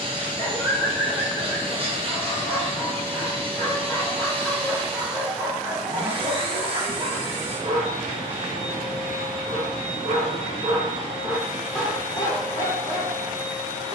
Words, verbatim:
(no speech)